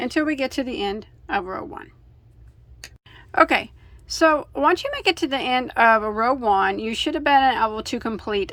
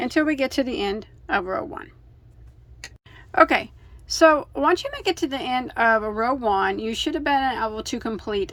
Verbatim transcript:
until we get to the end of row one. Okay, so once you make it to the end of row one, you should have been able to complete